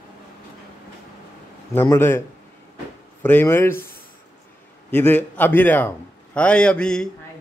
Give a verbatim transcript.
നമ്മുടെ ഫ്രെയിമേഴ്സ് ഇത് അഭിരാം. ഹായ് അഭി.